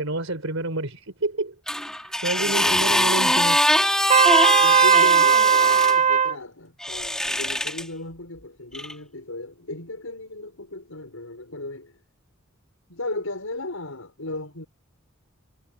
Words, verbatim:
Que no va a ser el primero en morir. No es el primero en morir. Porque por sentir un episodio. Es que creo que vi dos completos también, pero no recuerdo bien. O sea, lo que hace la... los...